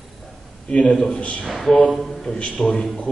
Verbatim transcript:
είναι το φυσικό, το ιστορικό,